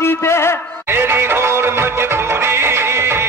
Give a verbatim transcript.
दे तेरी और मजबूरी